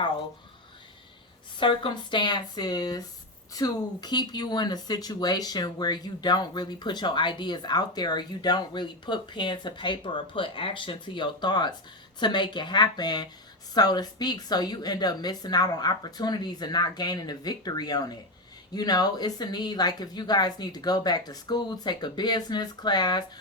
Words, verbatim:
circumstances to keep you in a situation where you don't really put your ideas out there, or you don't really put pen to paper or put action to your thoughts to make it happen, so to speak. So you end up missing out on opportunities and not gaining a victory on it. You know, it's a need, like if you guys need to go back to school, take a business class,